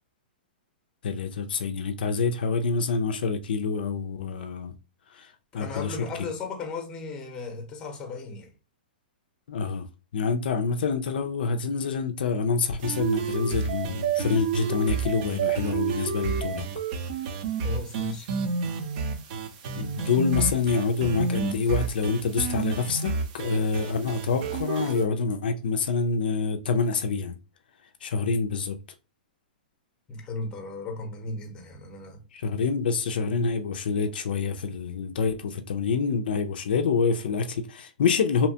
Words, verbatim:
تلاتة وتسعين يعني انت زايد حوالي مثلا عشرة كيلو او آه، او انا قبل حداشر قبل كيلو. الاصابه كان وزني تسعة وسبعين يعني. اه يعني انت عامة انت لو هتنزل، انت انا انصح مثلا انك تنزل في رينج تمانية كيلو، هيبقى حلو قوي بالنسبة لطولك. خلاص ماشي. دول مثلا يقعدوا معاك قد ايه وقت لو انت دوست على نفسك؟ آه انا اتوقع يقعدوا معاك مثلا آه تمن اسابيع، شهرين بالظبط. حلو، ده رقم جميل جدا يعني. انا شهرين، بس شهرين هيبقوا شداد شوية في الدايت وفي التمرين، هيبقوا شداد وفي الأكل. مش اللي هو